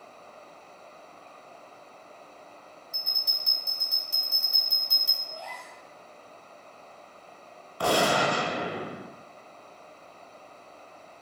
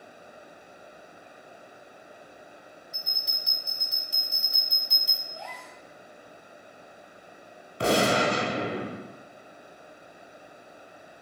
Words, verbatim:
(no speech)